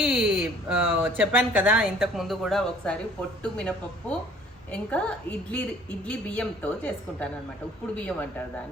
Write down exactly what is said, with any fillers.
చెప్పాను కదా ఇంతకు ముందు కూడా ఒకసారి పొట్టు మినపప్పు ఇంకా ఇడ్లీ ఇడ్లీ బియ్యంతో చేసుకుంటాను అనమాట. ఉప్పుడు బియ్యం అంటారు దాన్ని.